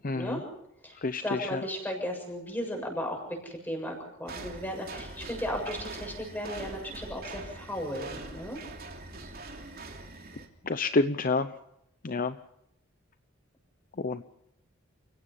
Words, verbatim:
ne? Mhm. Darf Richtig, man ja. nicht vergessen. Wir sind aber auch bequemer geworden. Wir werden ich finde ja auch durch die Technik werden wir ja natürlich aber auch sehr faul, ne? Das stimmt, ja. Ja. Und